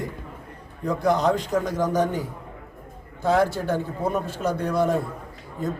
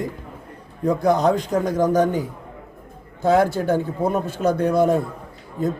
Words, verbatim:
ఈ యొక్క ఆవిష్కరణ గ్రంథాన్ని తయారు చేయడానికి పూర్ణ పుష్కల దేవాలయం